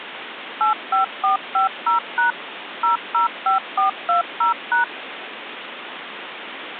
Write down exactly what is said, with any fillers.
(no speech)